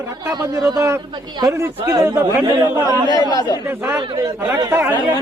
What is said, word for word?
ರಕ್ತ ಬಂದಿರೋದು ಕರಳು ಇಚ್ಕಿರೋದು ರಕ್ತ